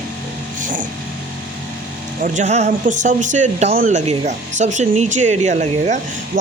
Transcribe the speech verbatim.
और जहाँ हमको सबसे डाउन लगेगा, सबसे नीचे एरिया लगेगा,